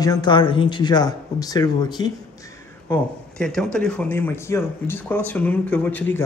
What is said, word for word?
Jantar a gente já observou aqui. Ó, tem até um telefonema aqui, ó. Me diz qual é o seu número que eu vou te ligar.